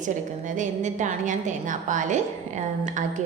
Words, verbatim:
ച്ചെടുക്കുന്നത്. എന്നിട്ടാണ് ഞാൻ തേങ്ങാപ്പാൽ ആക്കി